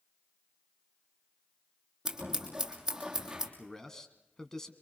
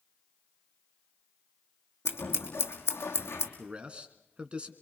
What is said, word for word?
The rest have disappeared.